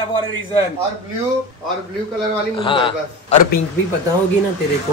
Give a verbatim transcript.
For a reason. और blue और blue colour वाली मुझे बस। और पिंक भी पता होगी ना तेरे को।